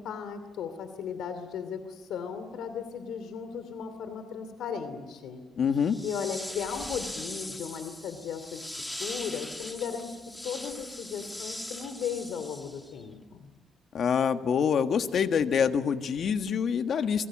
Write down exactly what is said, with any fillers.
impacto ou facilidade de execução para decidir juntos de uma forma transparente. Uhum. E olha, criar um rodízio, uma lista de ações futuras, também garante que todas as sugestões tenham vez ao longo do tempo. Ah, boa. Eu gostei da ideia do rodízio e da lista